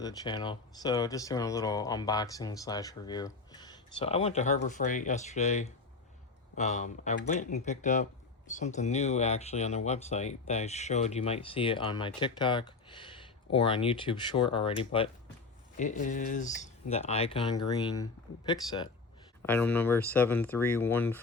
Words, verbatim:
the channel. So just doing a little unboxing slash review. So I went to Harbor Freight yesterday. Um, I went and picked up something new actually on their website that I showed. You might see it on my TikTok or on YouTube short already, but it is the Icon Green pick set. Item number seven three one